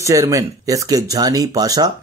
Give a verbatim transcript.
chairman SK Johnny Pasha,